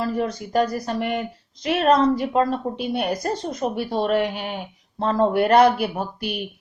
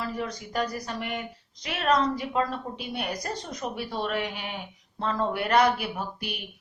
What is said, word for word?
जी और सीता जी समेत श्री राम जी पर्णकुटी में ऐसे सुशोभित हो रहे हैं मानो वैराग्य भक्ति